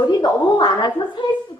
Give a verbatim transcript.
물이 너무 많아서 셀 수가